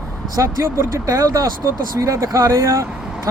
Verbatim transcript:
ਸਾਥੀਓ ਬੁਰਜ ਟਹਿਲ ਦਾਸ ਤੋਂ ਤਸਵੀਰਾਂ ਦਿਖਾ ਰਹੇ ਹਾਂ।